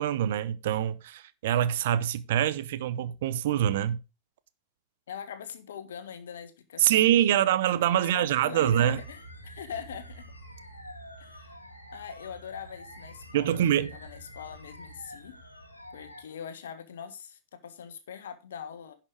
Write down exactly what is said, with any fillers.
quando, né? Então, ela que sabe se perde fica um pouco confuso, né? Ela acaba se empolgando ainda na explicação. Sim, ela dá, ela dá umas viajadas, né? Ah, eu adorava isso na Eu tô escola, com quando eu medo. tava na escola mesmo em si, porque eu achava que, nossa, tá passando super rápido a aula.